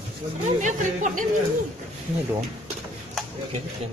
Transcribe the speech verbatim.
Không, em phải quật em. Ini dong. Oke,